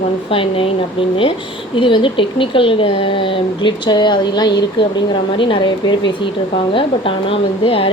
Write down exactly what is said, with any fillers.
One five nine அப்படின்னு. இது வந்து டெக்னிக்கல் கிளிட்சு அதெல்லாம் இருக்குது அப்படிங்கிற மாதிரி நிறைய பேர் பேசிக்கிட்டு இருக்காங்க. பட் ஆனால் வந்து